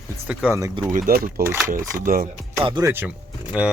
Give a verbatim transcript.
Підстаканник другий, да, тут виходить? Да. А, до речі,